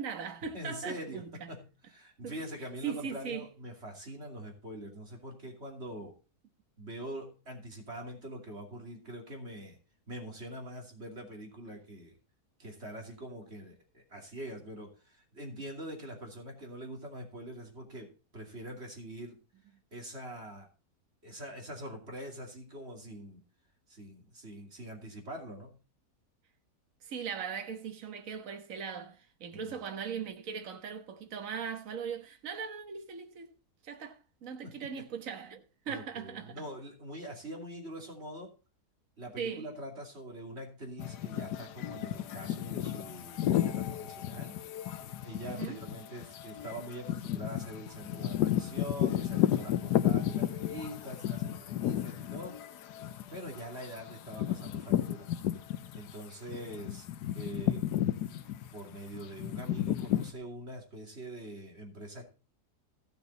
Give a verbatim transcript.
nada. ¿En serio? Nunca. Fíjense que a mí sí, lo contrario, sí, sí. me fascinan los spoilers. No sé por qué cuando veo anticipadamente lo que va a ocurrir, creo que me, me emociona más ver la película que, que estar así como que a ciegas. Pero entiendo de que las personas que no les gustan los spoilers es porque prefieren recibir esa, esa, esa sorpresa así como sin, sin, sin, sin anticiparlo, ¿no? Sí, la verdad que sí, yo me quedo por ese lado. Incluso Mm. cuando alguien me quiere contar un poquito más o algo, yo, no, no, no, listo, listo, ya está, no te quiero ni escuchar. Ok. No, muy, así de muy grueso modo, la película Sí, trata sobre una actriz que ya está como en el ocaso de su carrera profesional. Ella ujú, anteriormente es- estaba muy acostumbrada a ser el centro de atención, que salir con las portadas de las revistas, las entrevistas y todo, pero ya la edad le estaba pasando factura. Entonces, eh, por medio de un amigo, conoce una especie de empresa